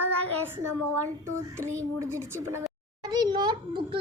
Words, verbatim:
அதான் கேஸ் நம்ம one two three முடிஞ்சிருச்சு. இப்போ நம்ம நோட் புக்கில்